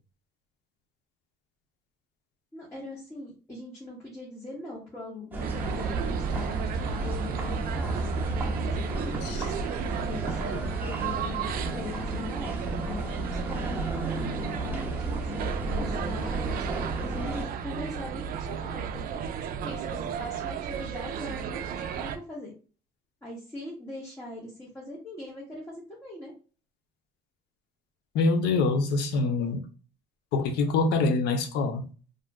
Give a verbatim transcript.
Não, era assim, a gente não podia dizer não pro aluno, só podia ir. Aí o aluno vinha na lista, daí se ele não quisesse ir na lista, ele não podia ir na aula. Mas olha que tinha coisa. O que que você faz? Sua atividade, ninguém vai fazer. Aí se deixar ele sem fazer, ninguém vai querer fazer também, né? Meu Deus, assim, por que que colocaram ele na escola?